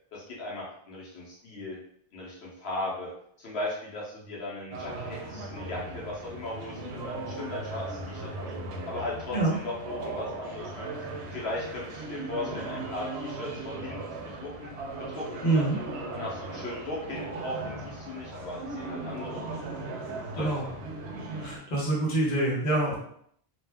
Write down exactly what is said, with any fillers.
Das geht einfach in Richtung Stil, in Richtung Farbe. Zum Beispiel, dass du dir dann 'nen Jackett, 'ne Jacke, was auch immer holst und dann schön dein schwarzes T-Shirt hast, aber halt Ja. trotzdem noch oben was anderes drin ist. Vielleicht könntest du dir vorstellen, ein paar T-Shirts von hinten zu bedrucken bedrucken zu lassen. Mhm. Dann hast du 'n schönen Druck hinten drauf, den siehst du nicht, aber das sehen halt andere. Ähm Genau. Das ist 'ne gute Idee, ja.